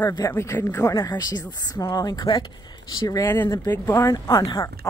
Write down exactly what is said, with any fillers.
I bet we couldn't corner her. She's small and quick. She ran in the big barn on her